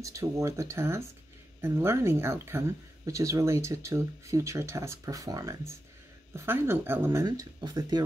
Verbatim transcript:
toward the task, and learning outcome, which is related to future task performance. The final element of the theoretical